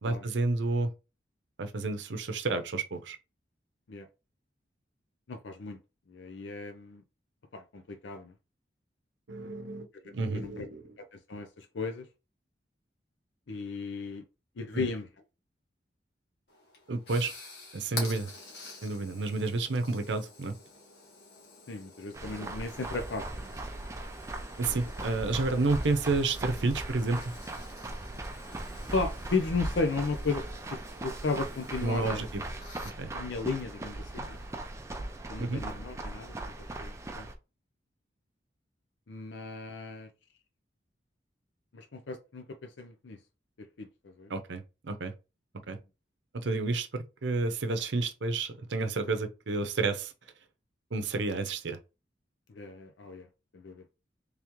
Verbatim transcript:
vai Claro. fazendo vai fazendo os seus estragos aos poucos. Yeah. Não faz muito. E aí é, opá, complicado, né? A gente depois não presta Uhum. muita atenção a essas coisas e, e devíamos, né? Pois, sem dúvida, sem dúvida, mas muitas vezes também é complicado, não é? Sim, muitas vezes também não, nem sempre é fácil, né? Assim, ah, já agora não pensas ter filhos, por exemplo? Pá, filhos não sei, não é uma coisa que eu gostava de Não é continuar o a, objetivo. Ok. a minha linha, digamos assim. Eu não tenho Uhum. irmãos, nem nada, portanto, é mas, mas confesso que nunca pensei muito nisso, ter filhos, estás a ver? Ok, ok, ok. Então eu digo isto porque se tiveres filhos depois tenho a certeza que o stress começaria a existir. É, oh yeah, sem dúvida.